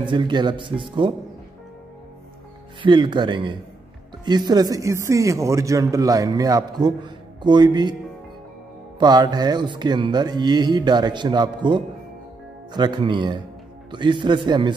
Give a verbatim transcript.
Pencil के Ellipsis को fill करेंगे। तो इस तरह से इसी हॉरिजॉन्टल लाइन में आपको कोई भी पार्ट है उसके अंदर ये ही डायरेक्शन आपको रखनी है। तो इस तरह से हम